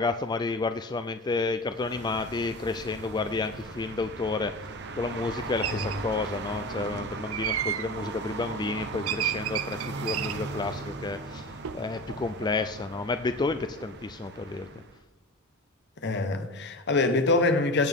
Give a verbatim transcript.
Ragazzo, magari guardi solamente i cartoni animati, crescendo guardi anche i film d'autore, con la musica è la stessa cosa, no? Cioè, da bambino ascolti la musica per i bambini, poi crescendo apprezzi più la musica classica che è più complessa, no? A me Beethoven piace tantissimo, per dirti. Eh, vabbè, Beethoven mi piace